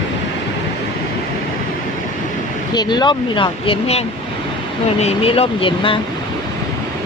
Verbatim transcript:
เย็นล่มพี่น้องเย็นแห้งเมื่อนี้มีล่มเย็นมาก